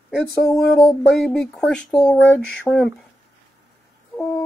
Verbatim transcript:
It's a little baby crystal red shrimp.